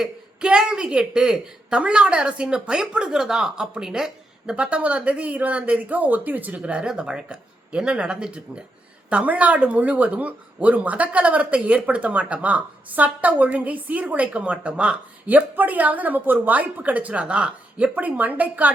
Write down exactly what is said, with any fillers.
கேள்வி கேட்டு தமிழ்நாடு அரசு இன்னும் பயப்படுகிறதா அப்படின்னு இந்த பத்தொன்பதாம் தேதி இருபதாம் தேதிக்கோ ஒத்தி வச்சிருக்கிறாரு அந்த வழக்க. என்ன நடந்துட்டு இருக்குங்க? தமிழ்நாடு முழுவதும் ஒரு மத கலவரத்தை ஏற்படுத்த மாட்டோமா, சட்ட ஒழுங்கை சீர்குலைக்க மாட்டோமா, எப்படியாவது நமக்கு ஒரு வாய்ப்பு கிடைச்சிடாதா, எப்படி மண்டைக்காடு